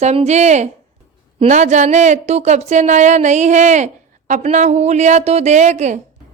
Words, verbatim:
समझे? ना जाने तू कब से नया नहीं है, अपना हूलिया तो देख।